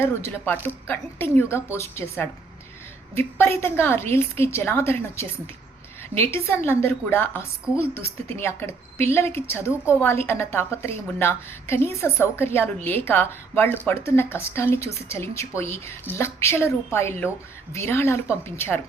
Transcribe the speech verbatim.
రోజుల పాటు కంటిన్యూగా పోస్ట్ చేశాడు. విపరీతంగా ఆ రీల్స్కి జనాదరణ వచ్చేసింది. నెటిజన్లందరూ కూడా ఆ స్కూల్ దుస్థితిని, అక్కడ పిల్లలకి చదువుకోవాలి అన్న తాపత్రయం ఉన్న కనీస సౌకర్యాలు లేక వాళ్ళు పడుతున్న కష్టాల్ని చూసి చలించిపోయి లక్షల రూపాయల్లో విరాళాలు పంపించారు.